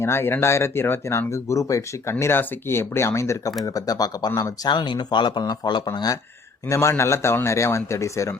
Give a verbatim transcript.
ஏன்னா இரண்டாயிரத்தி இருபத்தி நான்கு குரு பயிற்சி கன்னிராசிக்கு எப்படி அமைந்திருக்கு அப்படின்றத பற்றி தான் பார்க்க போகிறோம். நம்ம சேனல் இன்னும் ஃபாலோ பண்ணலாம், ஃபாலோ பண்ணுங்கள். இந்த மாதிரி நல்ல தகவல் நிறையா வந்து தேடி சேரும்.